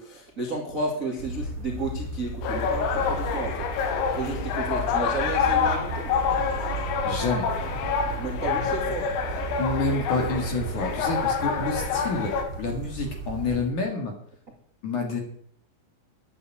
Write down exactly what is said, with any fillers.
Les gens croient que c'est juste des gothiques qui écoutent. Mais non, c'est pas du tout en fait. C'est juste écouter. Tu n'as jamais essayé de l'écouter? Jamais. Même pas une seule fois. Même pas une seule fois. Tu sais, parce que le style, la musique en elle-même m'a dé...